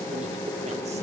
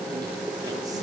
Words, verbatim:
(no speech)